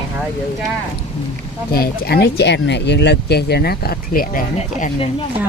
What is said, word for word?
Chè, anh ấy chè này, dừng lực chè cho nó có ớt liệt để nó chè này.